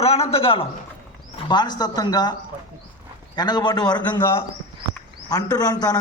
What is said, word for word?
ప్రాణాంతకాలం బానిసత్వంగా వెనకబడ్డ వర్గంగా అంటురానితనం